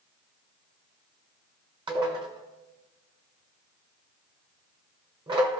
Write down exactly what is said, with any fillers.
(no speech)